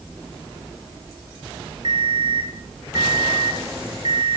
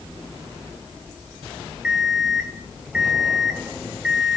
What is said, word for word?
(no speech)